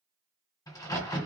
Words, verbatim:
(no speech)